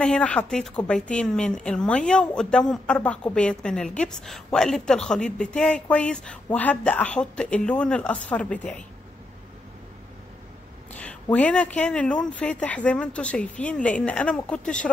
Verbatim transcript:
هنا حطيت كوبايتين من الميه وقدامهم اربع كوبايات من الجبس، وقلبت الخليط بتاعي كويس، وهبدا احط اللون الاصفر بتاعي. وهنا كان اللون فاتح زي ما انتم شايفين، لان انا ما كنتش